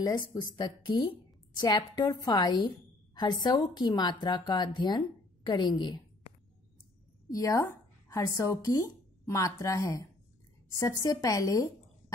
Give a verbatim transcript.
कलश पुस्तक की चैप्टर फाइव हर्षों की मात्रा का अध्ययन करेंगे। यह हर्षों की मात्रा है। सबसे पहले